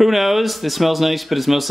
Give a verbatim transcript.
Who knows? This smells nice, but it's mostly